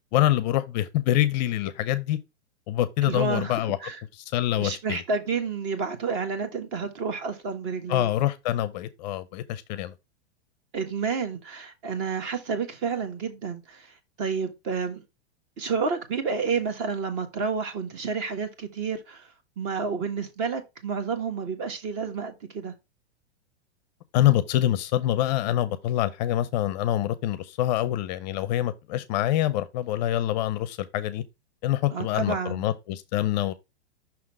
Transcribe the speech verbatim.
وأنا اللي باروح ب برجلي للحاجات دي، وبابتدي اللي هو أدوّر بقى وأحطه في السلة مش وأشتري. محتاجين يبعتوا إعلانات، أنت هتروح أصلًا آه، برجليك. رُحت أنا وبقيت آه، بقيت أشتري أنا. إدمان، أنا حاسة بيك فعلًا جدًا. طيب آمم، شعورك بيبقى إيه مثلًا لمّا تروّح وأنت شاري حاجات كتير ما وبالنسبة لك معظمهم ما بيبقاش ليه لازمة قد كده؟ أنا باتصدم الصدمة بقى أنا وباطلّع الحاجة مثلًا أنا ومراتي نرصّها أول يعني لو هي ما بتبقاش معايا باروح لها باقول لها يالّا بقى نرُص الحاجة دي، نحط آه بقى طبعًا. المكرونات والسمنة و